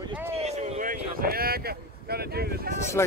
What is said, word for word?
Just teasing, weren't you? Say, yeah, I gotta do this.